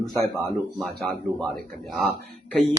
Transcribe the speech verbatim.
လူဆိုင်ပါလို့မှာကြားလိုပါတယ်ခင်ဗျာခရီ